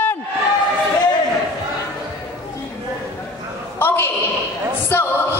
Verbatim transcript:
Okay, so